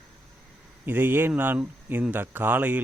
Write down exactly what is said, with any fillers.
இதை ஏன் நான் இந்த காலையில்